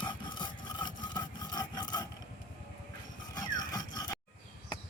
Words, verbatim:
(no speech)